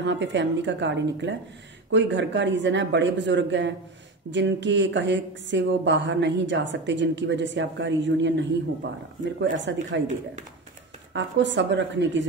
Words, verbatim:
यहाँ पे फैमिली का कार्ड ही निकला है। कोई घर का रीजन है, बड़े बुजुर्ग हैं जिनके कहे से वो बाहर नहीं जा सकते, जिनकी वजह से आपका रियूनियन नहीं हो पा रहा। मेरे को ऐसा दिखाई दे रहा है। आपको सब्र रखने की